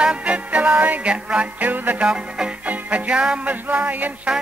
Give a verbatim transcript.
I'll sit till I get right to the top. Pajamas lie inside.